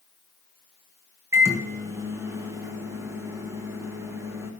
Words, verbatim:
(no speech)